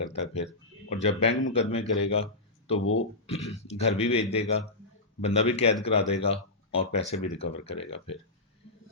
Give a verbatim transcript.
करता है फिर। और जब बैंक मुकदमे करेगा तो वो घर भी भेज देगा, बंदा भी कैद करा देगा और पैसे भी रिकवर करेगा फिर।